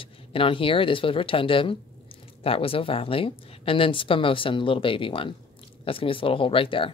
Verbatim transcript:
And on here, this was rotundum. That was ovale. And then spumosa, the little baby one. That's going to be this little hole right there.